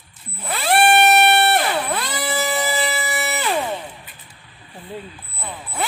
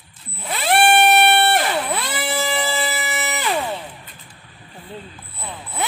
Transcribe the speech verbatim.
(no speech)